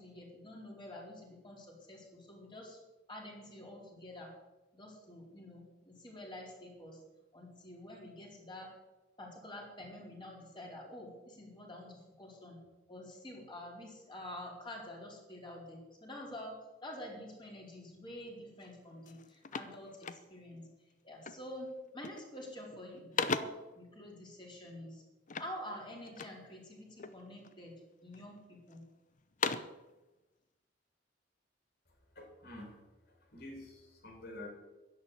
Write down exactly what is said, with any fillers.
you don't know where we're going to become successful. So we just add everything all together just to, you know, see where life takes us until when we get to that particular time when we now decide that, oh, this is what I want to focus on. But still, our risk, our cards are just played out there. So that's how that's why the Bitcoin energy is way different from the adult experience. Yeah. So my next question for you before we close this session is, how are energy and creativity connected in young people? Hmm. This is something that